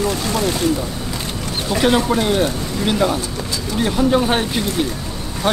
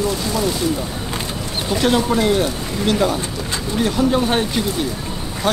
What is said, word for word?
처벌했습니다. 독재 정권에 의해 유린당한 우리 헌정사의 피급이